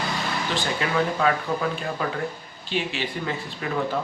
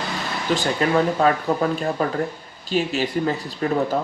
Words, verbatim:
तो सेकंड वाले पार्ट को अपन क्या पढ़ रहे हैं कि एक ऐसी मैक्स स्पीड बताओ